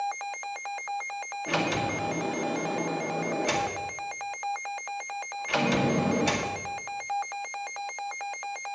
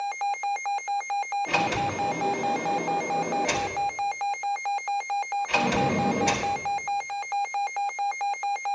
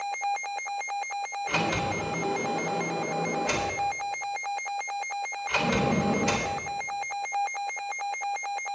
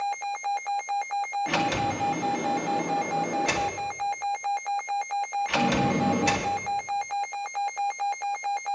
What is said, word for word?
(no speech)